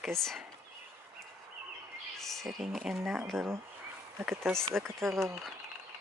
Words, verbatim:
is sitting in that little, look at those, look at the little